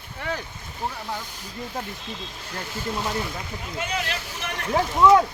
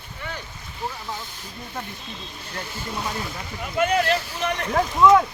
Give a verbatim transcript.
Eh, kok enggak mau kita diskusi. Diskusi mama ini. Lihat full.